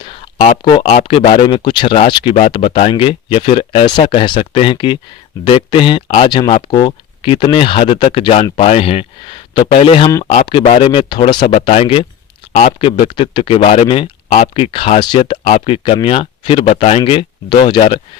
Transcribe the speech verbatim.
आपको आपके बारे में कुछ राज की बात बताएंगे, या फिर ऐसा कह सकते हैं कि देखते हैं आज हम आपको कितने हद तक जान पाए हैं। तो पहले हम आपके बारे में थोड़ा सा बताएंगे, आपके व्यक्तित्व के बारे में, आपकी खासियत, आपकी कमियां, फिर बताएंगे दो हज़ार